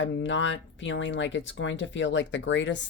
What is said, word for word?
I'm not feeling like it's going to feel like the greatest